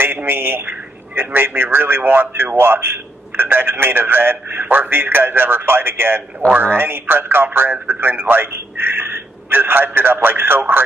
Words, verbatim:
made me it made me really want to watch the next main event, or if these guys ever fight again, or uh-huh. any press conference between, like, just hyped it up like so crazy.